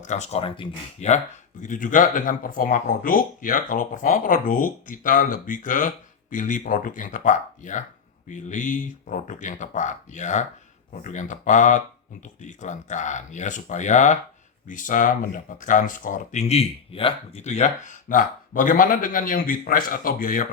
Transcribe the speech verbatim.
mendapatkan skor yang tinggi ya. Begitu juga dengan performa produk ya. Kalau performa produk kita lebih ke pilih produk yang tepat ya. Pilih produk yang tepat ya. Produk yang tepat untuk diiklankan ya, supaya bisa mendapatkan skor tinggi ya, begitu ya. Nah, bagaimana dengan yang bid price atau biaya